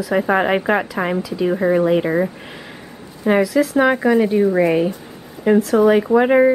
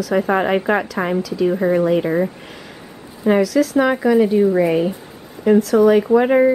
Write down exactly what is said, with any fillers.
So I thought I've got time to do her later. And I was just not going to do Ray. And so like, what are